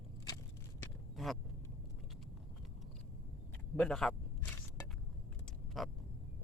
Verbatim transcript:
นะครับเบิ้ลนะครับครับ